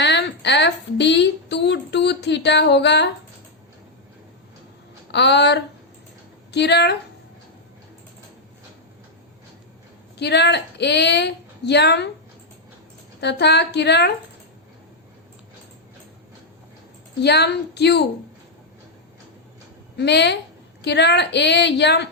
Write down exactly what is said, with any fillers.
M F D to to theta होगा और Kiran Kiran A M तथा किरण एम क्यू में किरण ए एम